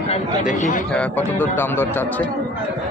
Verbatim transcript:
দেখি কত দূর দাম দর চাচ্ছে।